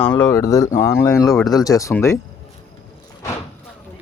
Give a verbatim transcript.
ఆన్లో విడుదల ఆన్లైన్లో విడుదల చేస్తుంది.